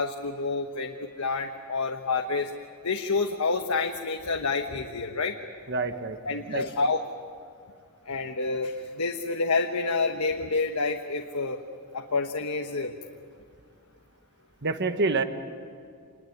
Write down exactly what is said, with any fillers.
To know when to plant or harvest. This shows how science makes our life easier, right? Right, right, right. And like how, and uh, this will help in our day-to-day life if uh, a person is uh, Definitely, like